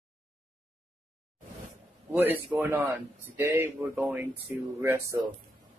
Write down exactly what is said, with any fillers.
What is going on? Today we're going to wrestle.